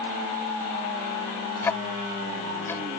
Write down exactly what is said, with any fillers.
(no speech)